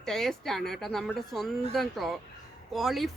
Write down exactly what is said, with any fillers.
ടേസ്റ്റാണ് കേട്ടോ. നമ്മുടെ സ്വന്തം കോളിഫ്ലവർ